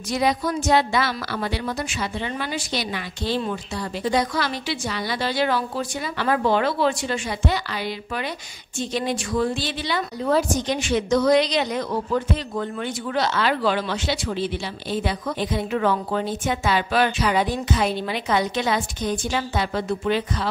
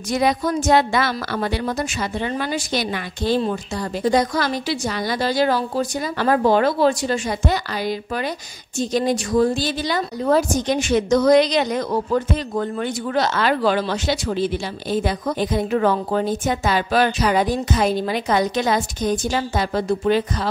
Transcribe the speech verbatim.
সবজির এখন যা দাম আমাদের মতন সাধারণ মানুষকে না খেয়েই মরতে হবে। তো দেখো আমি একটু জানলা দরজা রং করছিলাম, আমার বড় করছিল সাথে, আর এরপরে চিকেনে ঝোল দিয়ে দিলাম। আলু আর চিকেন সেদ্ধ হয়ে গেলে ওপর থেকে গোলমরিচ গুঁড়ো আর গরম মশলা ছড়িয়ে দিলাম। এই দেখো এখানে একটু রং করে নিচ্ছি। আর তারপর সারাদিন খাইনি, মানে কালকে লাস্ট খেয়েছিলাম, তারপর দুপুরে খাওয়া